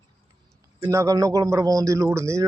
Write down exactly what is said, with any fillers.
ਵੀ ਨਕਲ ਨੁਕਲ ਮਰਵਾਉਣ ਦੀ ਲੋੜ ਨਹੀਂ।